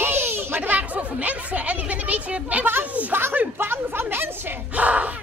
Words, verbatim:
Nee, maar er waren zoveel mensen en ik ben een beetje bang, bang, bang van mensen.